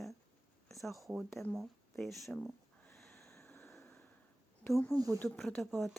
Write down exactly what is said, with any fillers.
заходимо, пишемо. Тому буду продавати.